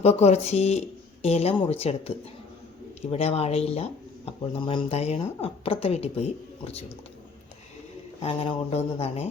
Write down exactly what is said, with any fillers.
അപ്പോൾ കുറച്ച് ഇല മുറിച്ചെടുത്ത്, ഇവിടെ വാഴയില്ല, അപ്പോൾ നമ്മൾ എന്താ ചെയ്യണം, അപ്പുറത്തെ വീട്ടിൽ പോയി മുറിച്ചെടുത്തു. അങ്ങനെ കൊണ്ടുവന്നതാണേ.